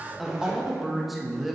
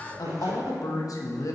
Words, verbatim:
Of all the birds who live